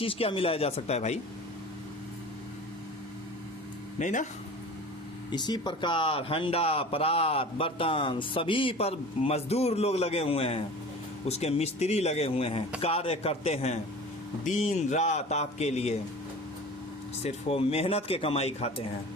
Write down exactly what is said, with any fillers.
चीज क्या मिलाया जा सकता है भाई? नहीं ना। इसी प्रकार हंडा, परात, बर्तन सभी पर मजदूर लोग लगे हुए हैं, उसके मिस्त्री लगे हुए हैं, कार्य करते हैं दिन रात आपके लिए, सिर्फ वो मेहनत के कमाई खाते हैं।